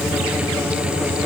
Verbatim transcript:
(no speech)